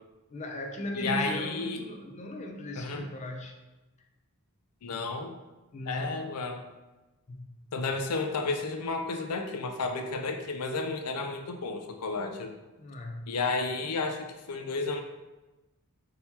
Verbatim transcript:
Na- aqui na minha E região, aí. não, não lembro desse Aham. chocolate. Não. Não. Égua. Então deve ser, um- talvez seja uma coisa daqui, uma fábrica daqui, mas é, mui- era muito bom o chocolate. Não é. E aí, acho que foi em dois anos.